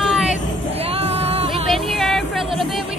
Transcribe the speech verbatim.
Yeah. We've been here for a little bit. We